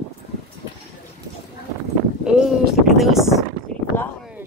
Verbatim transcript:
Oh, look at those pretty flowers.